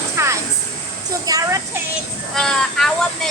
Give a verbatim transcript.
times to guarantee uh, our